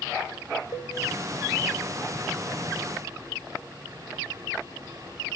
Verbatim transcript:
(no speech)